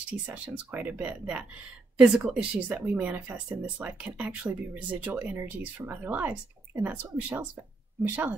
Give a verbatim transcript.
T sessions quite a bit, that physical issues that we manifest in this life can actually be residual energies from other lives. And that's what Michelle's, Michelle has